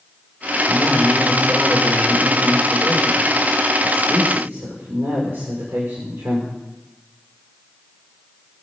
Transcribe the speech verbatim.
It seems to be sort of nervous hesitation, trembling.